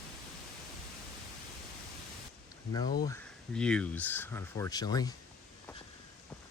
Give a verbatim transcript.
No views, unfortunately.